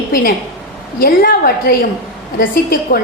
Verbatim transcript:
எல்லாவற்றையும் ரசித்துக் கொண்டு